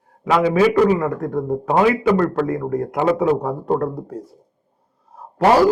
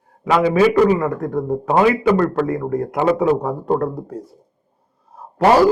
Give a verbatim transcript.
நாங்க மேட்டூரில் நடத்திட்டு இருந்த தாய் தமிழ் பள்ளியினுடைய தளத்துல உட்கார்ந்து தொடர்ந்து பேசுறோம்.